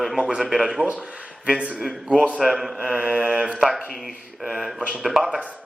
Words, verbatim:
mogły zabierać głos, więc głosem w takich właśnie debatach